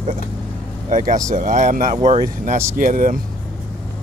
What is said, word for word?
like I said, I am not worried, not scared of them.